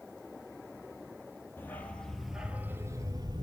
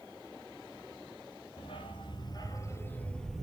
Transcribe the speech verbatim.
(no speech)